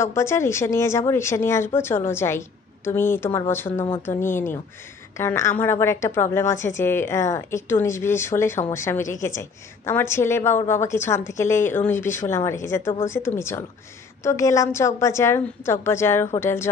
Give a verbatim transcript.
চকবাজার রিক্সা নিয়ে যাব, রিক্সা নিয়ে আসবো, চলো যাই, তুমি তোমার পছন্দ মতো নিয়ে নিও। কারণ আমার আবার একটা প্রবলেম আছে যে একটু উনিশ বিশ হলে সমস্যা, আমি রেখে যাই। তো আমার ছেলে বা ওর বাবা কিছু আনতে গেলে উনিশ বিশ হলে আমার রেখে যায়, তো বলছে তুমি চলো। তো গেলাম চকবাজার, চকবাজার হোটেল